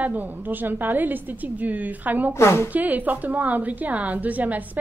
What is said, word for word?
Dont, dont je viens de parler, l'esthétique du fragment convoqué est fortement imbriquée à un deuxième aspect.